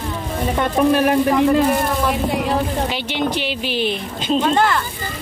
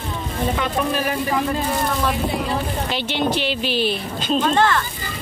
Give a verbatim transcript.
Patong na lang din na. Kay Jen J B. Wala.